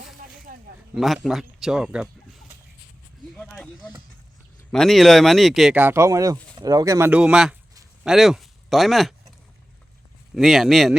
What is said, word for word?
มักมักชอบครับมานี่เลยมานี่เกะกะเขามาเร็วเราแค่มาดูมามาเร็วต่อยมาเนี่ยเนี่ย